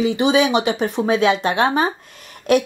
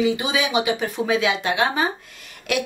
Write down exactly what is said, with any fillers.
similitudes en otros perfumes de alta gama.